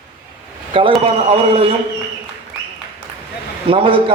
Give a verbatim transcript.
கழகபான் அவர்களையும் நமது